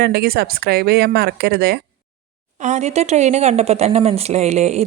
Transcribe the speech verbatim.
ഉണ്ടെങ്കിൽ സബ്സ്ക്രൈബ് ചെയ്യാൻ മറക്കരുതേ. ആദ്യത്തെ ട്രെയിൻ കണ്ടപ്പോൾ തന്നെ മനസ്സിലായില്ലേ